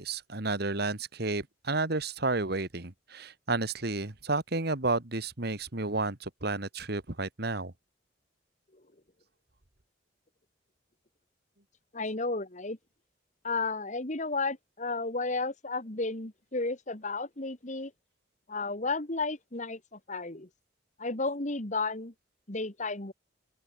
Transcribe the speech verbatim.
It's another landscape, another story waiting. Honestly, talking about this makes me want to plan a trip right now. I know, right? Uh, and you know what? Uh, what else I've been curious about lately? Uh, wildlife night safaris. I've only done daytime,